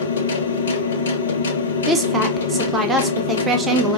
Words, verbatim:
This fact supplied us with a fresh angle